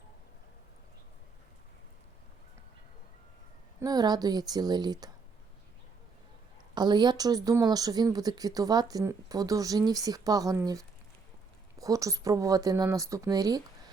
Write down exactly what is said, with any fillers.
Ну і радує ціле літо. Але я чогось думала, що він буде квітувати по довжині всіх пагонів. Хочу спробувати на наступний рік